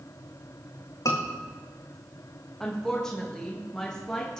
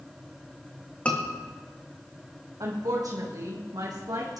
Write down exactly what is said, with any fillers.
Unfortunately, my slight